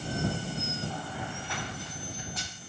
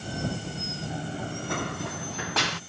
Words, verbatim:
(no speech)